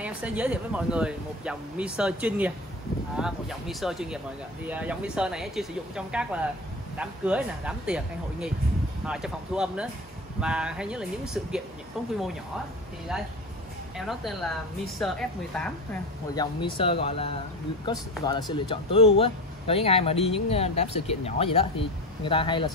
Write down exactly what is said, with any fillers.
Em sẽ giới thiệu với mọi người một dòng mixer chuyên nghiệp, à, một dòng mixer chuyên nghiệp mọi người. Thì uh, dòng mixer này chưa sử dụng trong các là đám cưới nè, đám tiệc hay hội nghị, ở trong phòng thu âm nữa, và hay nhất là những sự kiện những có quy mô nhỏ. Thì đây em nó tên là mixer F mười tám, một dòng mixer gọi là có gọi là sự lựa chọn tối ưu á, cho những ai mà đi những đám sự kiện nhỏ gì đó thì người ta hay là